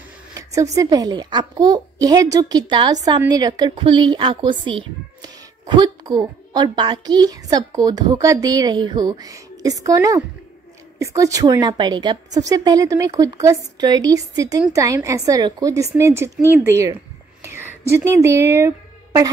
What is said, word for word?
सबसे पहले आपको यह जो किताब सामने रखकर खुली आंखों से खुद को और बाकी सबको धोखा दे रहे हो, इसको ना इसको छोड़ना पड़ेगा। सबसे पहले तुम्हें खुद का स्टडी सिटिंग टाइम ऐसा रखो जिसमें जितनी देर जितनी देर